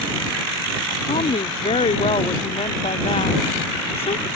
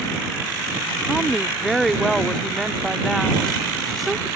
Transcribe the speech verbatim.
Tom knew very well what he meant by that. So